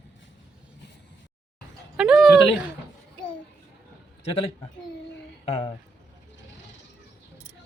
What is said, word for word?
Aduh. Cerita li. Ah. Ah.